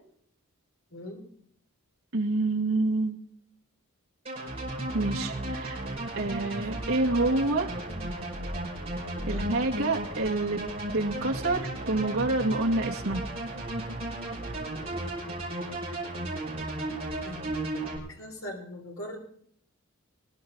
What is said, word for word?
إمم، ماشي. آآ إيه هو الحاجة اللي بتنكسر بمجرد ما قُلنا اسمها؟ بتتكسر بمجرد